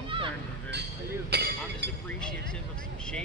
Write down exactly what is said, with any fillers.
I'm just appreciative of some shade.